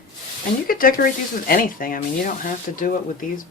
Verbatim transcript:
And you could decorate these with anything. I mean, you don't have to do it with these